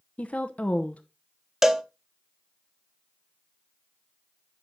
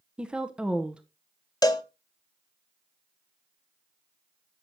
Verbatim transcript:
He felt old.